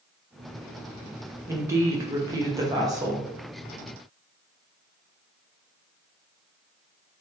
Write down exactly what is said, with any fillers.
"Indeed," repeated the vassal.